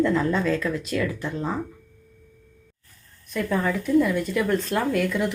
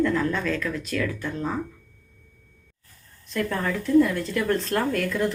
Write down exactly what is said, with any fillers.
இதை நல்லா வேக வச்சு எடுத்துடலாம். ஸோ இப்போ அடுத்து இந்த வெஜிடபிள்ஸ்லாம் வேகிறது